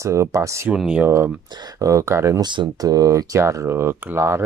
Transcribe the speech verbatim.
pasiuni care nu sunt chiar clare.